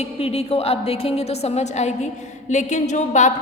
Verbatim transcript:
एक पीढ़ी को आप देखेंगे तो समझ आएगी, लेकिन जो बाप